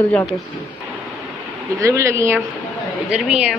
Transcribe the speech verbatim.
जाके इधर भी लगी हैं, इधर भी हैं।